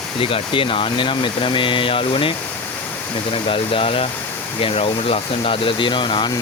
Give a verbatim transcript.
ඉතින් කට්ටිය නාන්නේ නම් මෙතන මේ යාළුවනේ මෙතන ගල් දාලා කියන්නේ රවුමට ලස්සනට හදලා තියෙනවා නාන්න.